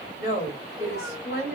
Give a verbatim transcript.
No, it is splendid.